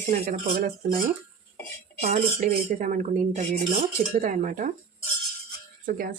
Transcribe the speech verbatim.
చూస్తున్నారు కదా పొగలు వస్తున్నాయి. పాలు ఇప్పుడే వేసేసామనుకోండి ఇంత వేడిలో చిట్లుతాయి అన్నమాట. So gas